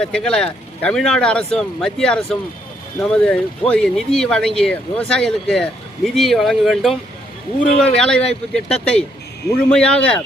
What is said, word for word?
திகழ தமிழ்நாடு அரசும் மத்திய அரசும் நமது போதிய நிதியை வழங்கி விவசாயிகளுக்கு நிதியை வழங்க வேண்டும். ஊரக வேலைவாய்ப்பு திட்டத்தை முழுமையாக